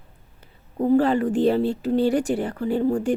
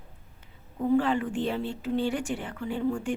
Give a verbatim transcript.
কুমড়ো আলু দিয়ে আমি একটু নেড়ে চেড়ে এখন এর মধ্যে